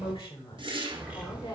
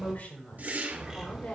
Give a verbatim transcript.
motionless.